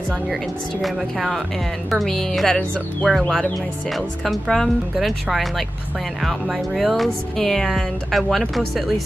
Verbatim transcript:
on your Instagram account, and for me that is where a lot of my sales come from. I'm gonna try and like plan out my reels, and I want to post at least